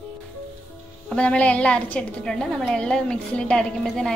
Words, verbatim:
അപ്പോൾ നമ്മൾ എള്ള അരച്ചെടുത്തിട്ടുണ്ട്. നമ്മൾ എള്ള മിക്സിയിലിട്ട് അരയ്ക്കുമ്പോഴത്തേന്